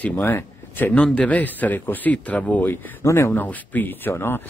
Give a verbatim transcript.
Eh? Cioè non deve essere così tra voi, non è un auspicio, no?